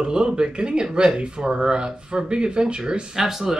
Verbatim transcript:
A little bit, getting it ready for uh, for big adventures. Absolutely.